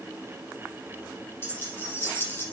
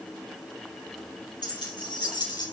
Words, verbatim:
(no speech)